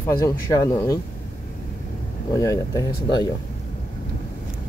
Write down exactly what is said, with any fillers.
Fazer um chá não, hein? Olha aí, a terra é essa daí, ó.